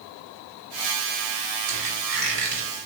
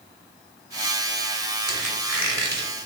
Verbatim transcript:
(no speech)